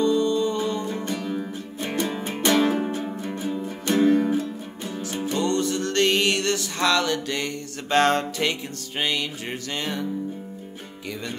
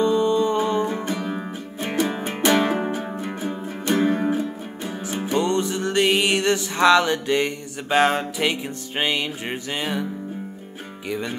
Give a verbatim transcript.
Supposedly this holiday's about taking strangers in, giving